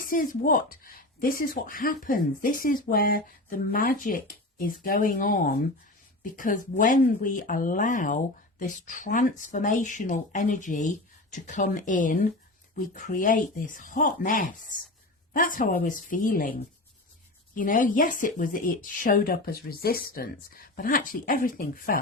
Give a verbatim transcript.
this is what, this is what happens. This is where the magic is going on, because when we allow this transformational energy to come in, we create this hot mess. That's how I was feeling. You know, yes, it was, it showed up as resistance, but actually everything felt